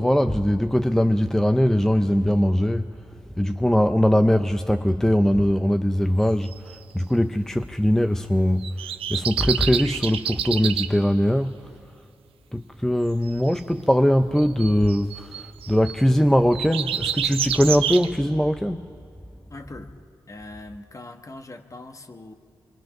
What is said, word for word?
Voilà, du, du côté de la Méditerranée, les gens ils aiment bien manger. Et du coup, on a, on a la mer juste à côté, on a, nos- on a des élevages. Du coup, les cultures culinaires, elles sont, elles sont très très riches sur le pourtour méditerranéen. Donc, euh, moi, je peux te parler un peu de, de la cuisine marocaine. Est-ce que tu t'y connais un peu en cuisine marocaine? Un peu. Euh, quand, quand je pense au